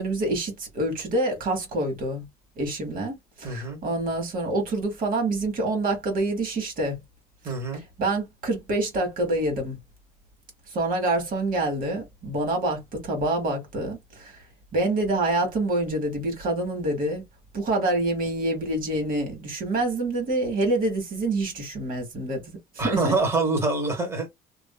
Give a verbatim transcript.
önümüze eşit ölçüde kas koydu eşimle. Hı hı. Ondan sonra oturduk falan. Bizimki on dakikada yedi şişti. Hı hı. Ben kırk beş dakikada yedim. Sonra garson geldi. Bana baktı, tabağa baktı. Ben dedi hayatım boyunca dedi bir kadının dedi bu kadar yemeği yiyebileceğini düşünmezdim dedi. Hele dedi sizin hiç düşünmezdim dedi. Allah Allah.